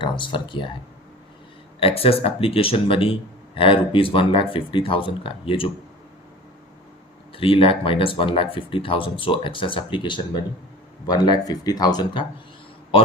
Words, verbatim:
Transfer किया है। Excess application money है rupees one lakh fifty thousand का, ये जो three lakh minus one lakh fifty thousand, सो excess application money one lakh fifty thousand का।